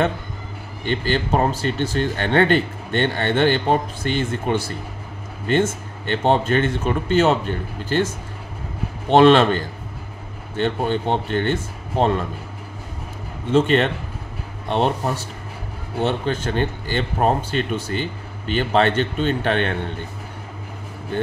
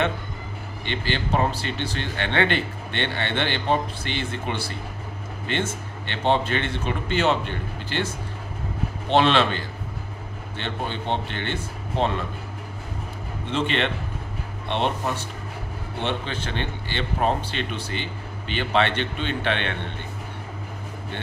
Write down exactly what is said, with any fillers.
if f from C to C is analytic, then either f of C is equal to C, means f of Z is equal to P of Z, which is polynomial. Therefore f of Z is polynomial. Look here, our first work question is f from C to C be a bijective entire analytic.